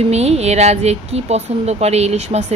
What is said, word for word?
মেয়ে এরা যে কি পছন্দ করে ইলিশ মাছের